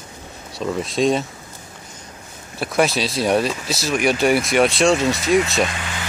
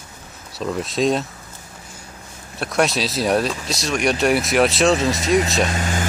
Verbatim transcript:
sort of a Shia. The question is, you know, this is what you're doing for your children's future.